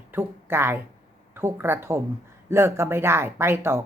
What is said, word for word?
ทุกข์กายทุกข์ระทมเลิกก็ไม่ได้ไปต่อ